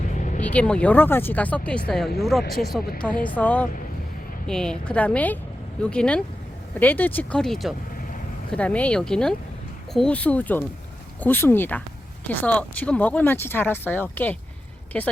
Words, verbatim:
이게 뭐 여러 가지가 섞여 있어요. 유럽 채소부터 해서, 예, 그 다음에 여기는 레드 치커리존, 그 다음에 여기는 고수존, 고수입니다. 그래서 지금 먹을만치 자랐어요. 꽤.